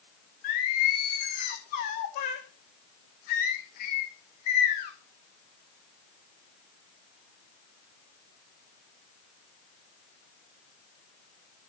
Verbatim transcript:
(no speech)